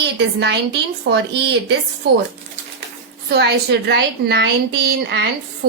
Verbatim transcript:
it is nineteen, for E it is four. So I should write nineteen and four.